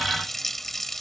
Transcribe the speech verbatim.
(no speech)